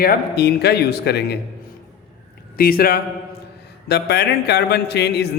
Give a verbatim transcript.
आप इन का यूज़ करेंगे। तीसरा, the parent carbon chain is